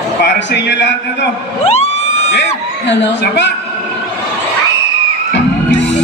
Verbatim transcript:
Para sa inyo lahat na to. Okay? Hello? Saba!